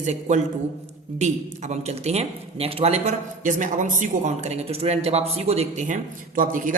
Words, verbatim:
Is equal to D. अब हम चलते हैं नेक्स्ट वाले पर, जिसमें अब हम सी को काउंट करेंगे। तो स्टूडेंट जब आप सी को देखते हैं तो आप देखिएगा